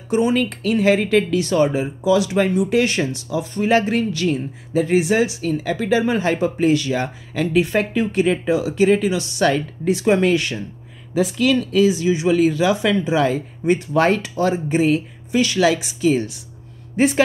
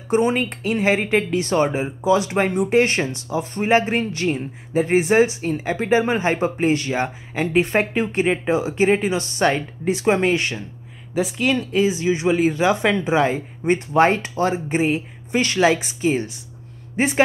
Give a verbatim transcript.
chronic inherited disorder caused by mutations of filaggrin gene that results in epidermal hyperplasia and defective kerato keratinocyte desquamation. The skin is usually rough and dry with white or grey fish-like scales. This